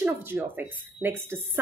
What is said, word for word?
of g of x. Next,